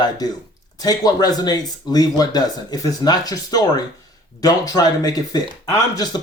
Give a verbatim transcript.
I do. Take what resonates, leave what doesn't. If it's not your story, don't try to make it fit. I'm just a